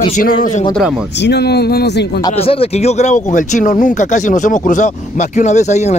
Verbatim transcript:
Y si no nos encontramos. Si no, no, no nos encontramos. A pesar de que yo grabo con el chino, nunca casi nos hemos cruzado, más que una vez ahí en la